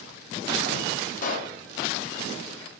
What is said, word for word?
(no speech)